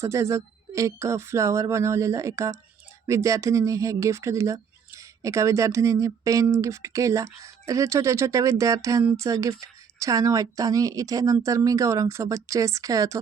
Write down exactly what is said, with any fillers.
तर त्याचं एक फ्लॉवर बनवलेलं एका विद्यार्थिनीने हे गिफ्ट दिलं. एका विद्यार्थिनीने पेन गिफ्ट केला. तर हे छोट्या छोट्या विद्यार्थ्यांचं गिफ्ट छान वाटतं. आणि इथे नंतर मी गौरांगसोबत चेस खेळत होते.